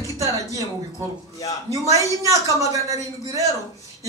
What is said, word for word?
kitaragiye mu bikorwa nyuma y'imyaka magana arindwi rero